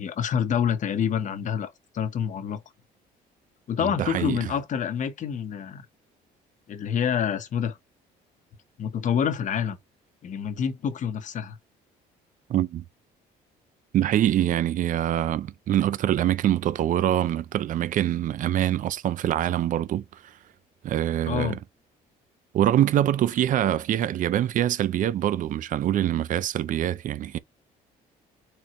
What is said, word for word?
هي اشهر دولة تقريبا عندها الافطارات المعلقة. وطبعا ده طوكيو من حقيقة. اكتر الاماكن آه، اللي هي اسمه ده متطورة في العالم، يعني مدينة طوكيو نفسها. مم. ده حقيقي، يعني هي من أكتر الأماكن المتطورة، من أكتر الأماكن أمان أصلا في العالم برضو. اه. آه، ورغم كده برضو فيها فيها اليابان فيها سلبيات برضو، مش هنقول إن ما فيهاش سلبيات، يعني هي